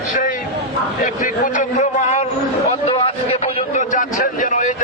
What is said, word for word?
সেই একটি কুচক্র মহল আজকে পর্যন্ত চাচ্ছেন যেন এই